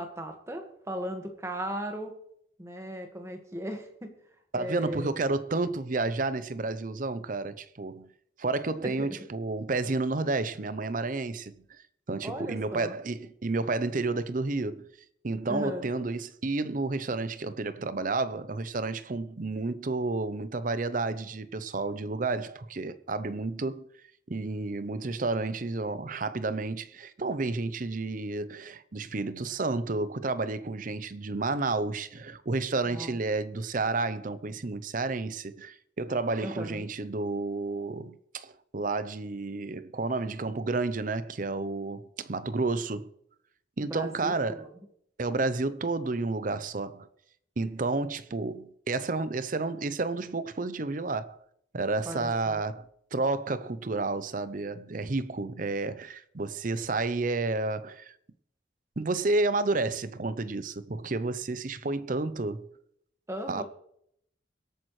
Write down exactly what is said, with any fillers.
batata, falando caro, né? Como é que é? Tá vendo porque eu É, quero tanto viajar nesse Brasilzão, cara? Tipo, fora que eu tenho, tipo, um pezinho no Nordeste, minha mãe é maranhense. Então, tipo, e olha meu pai, só. e, e meu pai é do interior daqui do Rio. Então, eu Aham. tendo isso. E no restaurante que eu anterior que eu trabalhava, é um restaurante com muito, muita variedade de pessoal de lugares, porque abre muito e muitos restaurantes ó, rapidamente. Então, vem gente de, do Espírito Santo, eu trabalhei com gente de Manaus. O restaurante ele Nossa. é do Ceará, então eu conheci muito cearense. Eu trabalhei com Aham. gente do lá de qual é o nome? De Campo Grande, né? Que é o Mato Grosso. Então, Brasil cara, todo. é o Brasil todo em um lugar só. Então, tipo, esse era um, esse era um, esse era um dos poucos positivos de lá. Era Olha só. essa troca cultural, sabe? É, é rico. É, você sai, é, você amadurece por conta disso, porque você se expõe tanto a, Aham.